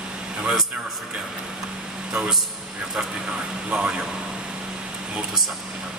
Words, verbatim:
And let us never forget those we have left behind, loyal, multi-second.